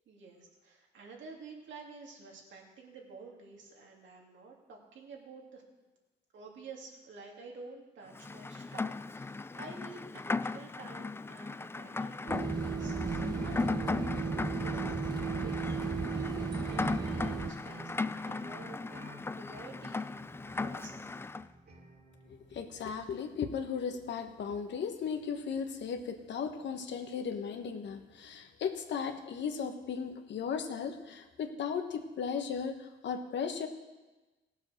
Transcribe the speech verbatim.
Yes, another green flag is respecting the boundaries, and I am not talking about the obvious, like I don't touch my stuff. I mean emotional time and emotional boundaries. Like without guilt, making space for your reality and myself. Exactly, people who respect boundaries make you feel safe without constantly reminding them. It's that ease of being yourself without the pleasure or pressure